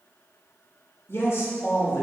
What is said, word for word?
Yes, all